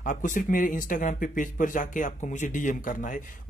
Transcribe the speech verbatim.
आपको सिर्फ मेरे इंस्टाग्राम पे पेज पर जाके आपको मुझे डीएम करना है।